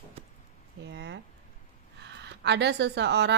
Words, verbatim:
Ya. Ada seseorang